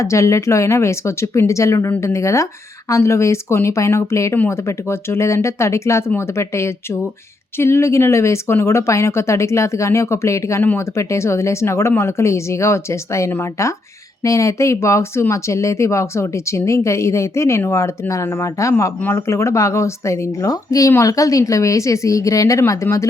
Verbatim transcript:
జల్లెట్లో అయినా వేసుకోవచ్చు. పిండి జల్లెడ ఉంటుంది కదా, అందులో వేసుకొని పైన ఒక ప్లేట్ మూత పెట్టుకోవచ్చు. లేదంటే తడి క్లాత్ మూత పెట్టేయచ్చు. చిల్లు గిన్నెలో వేసుకొని కూడా పైన ఒక తడి క్లాత్ కానీ ఒక ప్లేట్ కానీ మూత పెట్టేసి వదిలేసినా కూడా మొలకలు ఈజీగా వచ్చేస్తాయి అన్నమాట. నేనైతే ఈ బాక్స్ మా చెల్లి అయితే ఈ బాక్స్ ఒకటి ఇచ్చింది. ఇంకా ఇదైతే నేను వాడుతున్నాను అనమాట. మొలకలు కూడా బాగా వస్తాయి దీంట్లో. ఈ మొలకలు దీంట్లో వేసేసి గ్రైండర్ మధ్య మధ్యలో